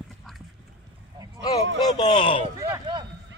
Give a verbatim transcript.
Oh, come on.